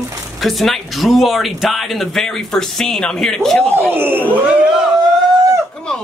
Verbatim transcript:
Because tonight Drew already died in the very first scene. I'm here to kill him. Oh, yeah.